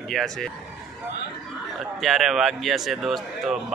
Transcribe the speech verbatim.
ગયા છે અત્યારે વાગ્યા છે દોસ્તો